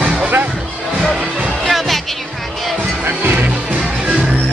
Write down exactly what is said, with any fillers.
What's that? Throw it back in your pocket.